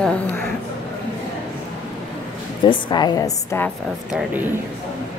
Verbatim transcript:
So this guy has staff of thirty.